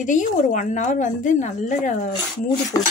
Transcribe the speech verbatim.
இதையும் ஒரு one hour வந்து நல்லா மூடி போட்டு